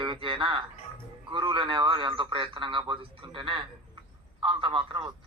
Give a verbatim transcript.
విద్య అయినా గురువులు అనేవారు ఎంతో ప్రయత్నంగా బోధిస్తుంటేనే అంత మాత్రం